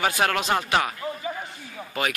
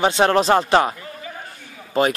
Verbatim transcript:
Avversario lo salta, poi